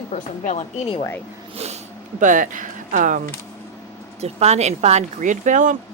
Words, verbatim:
person vellum anyway. But um, to find it and find grid vellum,